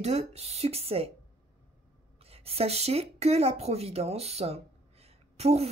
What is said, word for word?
de succès. Sachez que la Providence, pour vous,